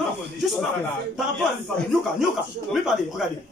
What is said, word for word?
Non, juste par rapport à Nyoka, Nyoka, oui, parlez, regardez.